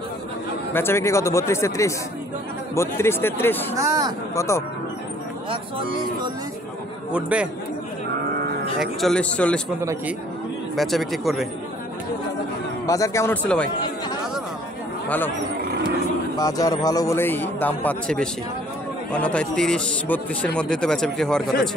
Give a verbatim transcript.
বেচা বিক্রি কত? বত্রিশ তেত্রিশ বত্রিশ তেত্রিশ কত? উঠবে একচল্লিশ চল্লিশ পর্যন্ত নাকি বেচা বিক্রি করবে। বাজার কেমন উঠছিল ভাই? ভালো, বাজার ভালো বলেই দাম পাচ্ছে বেশি, অন্যথায় তিরিশ বত্রিশের মধ্যে তো বেচা বিক্রি হওয়ার কথা ছিল।